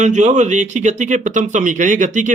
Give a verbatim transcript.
जो है वो रेखीय गति के प्रथम समीकरण, गति के